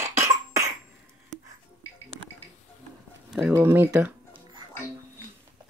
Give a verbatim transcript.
Ay, vomita.